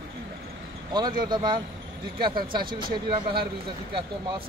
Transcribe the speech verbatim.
Ona görə də mən diqqətlə çəkiliş edirəm və hər birinizə diqqətli olmalısınız.